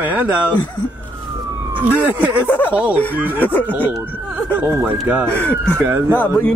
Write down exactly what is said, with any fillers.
hand out. It's cold, dude. It's cold. Oh my god. Nah, but you